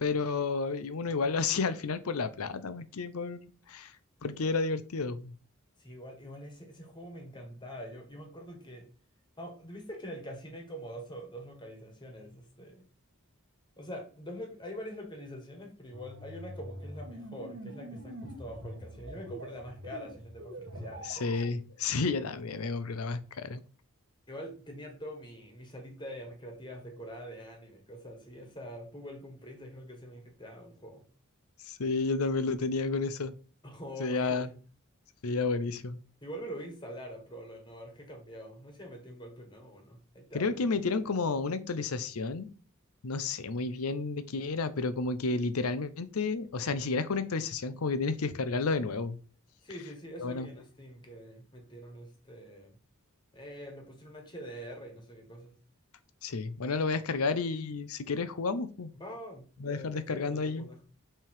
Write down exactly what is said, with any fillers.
Pero uno igual lo hacía al final por la plata, más que por, porque era divertido. Sí, igual, igual ese, ese juego me encantaba. Yo, yo me acuerdo que... Ah, ¿viste que en el casino hay como dos, o- dos localizaciones? Este... O sea, dos lo- hay varias localizaciones, pero igual hay una como que es la mejor, que es la que está justo abajo del casino. Yo me compré la más cara, sin centros comerciales. Sí, sí, yo también me compré la más cara. Igual tenía todo mi, mi salita de recreativas decorada de anime, cosas así. Esa Fútbol con Princess creo que se me GTA un juego. Sí, yo también lo tenía con eso. Se Oh, veía, genial. se veía buenísimo. Igual me lo voy a instalar a probarlo, no, a ver qué ha cambiado. No sé si me metí un golpe nuevo o no. Ahí te Creo que hablo. metieron como una actualización. No sé muy bien de qué era, pero como que literalmente, o sea, ni siquiera es con una actualización, como que tienes que descargarlo de nuevo. Sí, sí, sí, eso vi Bueno, en Steam que metieron este... Eh, le pusieron H D R y no sé qué cosas. sí. Bueno, lo voy a descargar y si quieres jugamos, pues. Va, Voy a dejar me, me escribes, descargando me voy a ahí. poner.